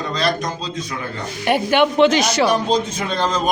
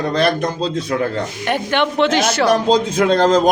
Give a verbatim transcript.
একদম পঁচিশশো টাকা একদম পঁচিশশো একদম পঁচিশশো টাকা